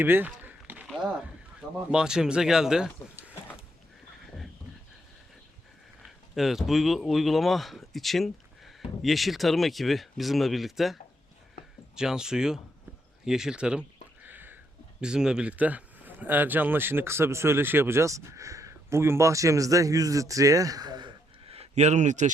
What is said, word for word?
gibi bahçemize geldi. Evet, bu uygulama için Yeşil Tarım ekibi bizimle birlikte. Cansu'yu, Yeşil Tarım bizimle birlikte. Ercan'la şimdi kısa bir söyleşi yapacağız. Bugün bahçemizde yüz litreye yarım litre